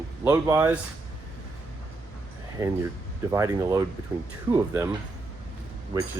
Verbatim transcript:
load-wise, and you're dividing the load between two of them, which